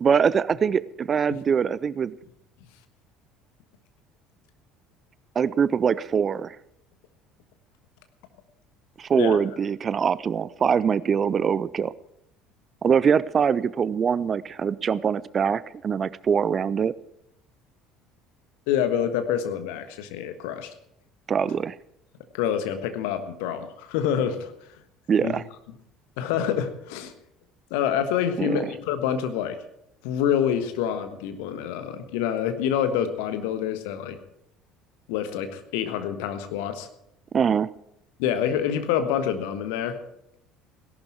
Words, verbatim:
But I, th I think if I had to do it, I think with a group of like four, four yeah. would be kind of optimal. Five might be a little bit overkill. Although if you had five, you could put one like have it jump on its back and then like four around it. Yeah, but like that person on the back's just gonna get crushed. Probably. Gorilla's gonna pick him up and throw him. Yeah. I don't know, I feel like if you, yeah. you put a bunch of like really strong people in there, like, you know, you know, like those bodybuilders that like lift like eight hundred pound squats. Uh-huh. Yeah, like if you put a bunch of them in there,